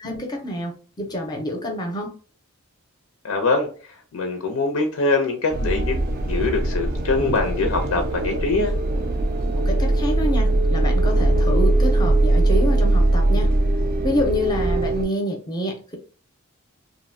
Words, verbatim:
Thêm cái cách nào giúp cho bạn giữ cân bằng không? À vâng, mình cũng muốn biết thêm những cách để giúp giữ được sự cân bằng giữa học tập và giải trí á. Một cái cách khác đó nha, là bạn có thể thử kết hợp giải trí vào trong học tập nha. Ví dụ như là bạn nghe nhạc nhẹ